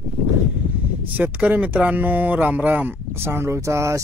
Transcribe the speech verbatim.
शेतकरी मित्रांनो, राम राम. सांडोळचा